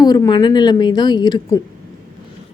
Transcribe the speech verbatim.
ஒரு மனநிலைமை தான் இருக்கும்.